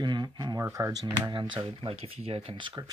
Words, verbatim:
two more cards in your hand, so like if you get a conscription